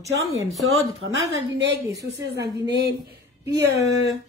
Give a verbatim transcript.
Chum, il aime ça, du fromage dans le vinaigre, des saucisses dans le vinaigre. Puis, euh,